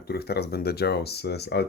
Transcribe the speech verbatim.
których teraz będę działał z, z Alt